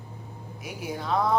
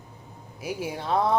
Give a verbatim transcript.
It get all